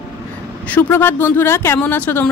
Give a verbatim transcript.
সুপ্রভাত বন্ধুরা, কেমন আছো তোমরা?